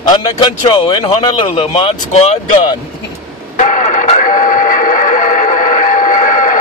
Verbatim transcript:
Under control in Honolulu, Mod Squad gone.